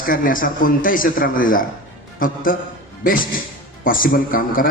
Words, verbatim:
करण्याचा कोणताही क्षेत्रामध्ये जा, फक्त बेस्ट पॉसिबल काम करा.